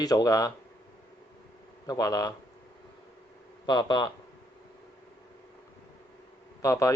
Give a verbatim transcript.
組㗎，一滑啊，八十八，八十八。